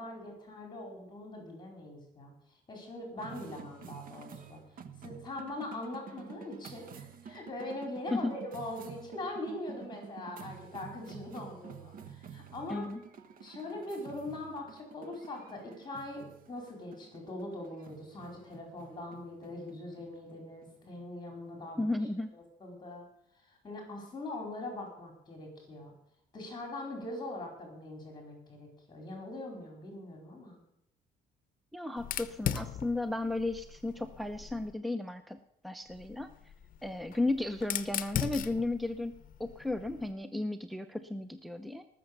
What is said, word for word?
yeterli olduğunu da bilemeyiz ya. Ya şimdi ben bilemem daha doğrusu. Siz, sen bana anlatmadığın için ve benim yeni haberim olduğu için ben bilmiyordum mesela erkek arkadaşımın olduğunu. Ama şöyle bir durumdan bakacak olursak da iki ay nasıl geçti? Dolu dolu muydu? Sadece telefondan mıydı? Yüz yüze miydiniz? Senin yanına davranışın nasıldı? Hani aslında onlara bakmak gerekiyor. Dışarıdan bir göz olarak da bunu incelemek gerekiyor. Yanılıyor muyum bilmiyorum ama. Ya haklısın. Aslında ben böyle ilişkisini çok paylaşan biri değilim arkadaşlarıyla. Ee, günlük yazıyorum genelde ve günlüğümü geri dönüp okuyorum. Hani iyi mi gidiyor, kötü mü gidiyor diye.